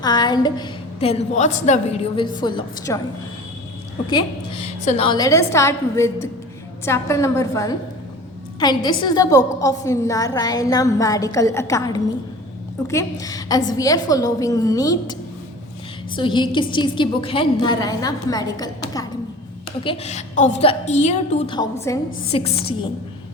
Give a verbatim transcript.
and then watch the video with full of joy. Okay, so now let us start with chapter number one, and this is the book of Narayana Medical Academy. Okay, as we are following NEET, so ये किस चीज़ की book है? Narayana medical academy. Okay, of the year two thousand sixteen.